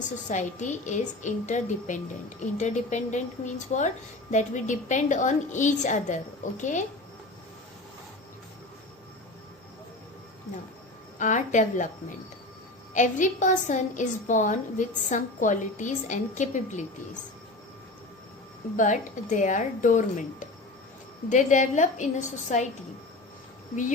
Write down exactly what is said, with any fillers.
society is interdependent. Interdependent means what? That we depend on each other. Okay. Now, art development. Every person is born with some qualities and capabilities, but they are dormant. They develop in a society. We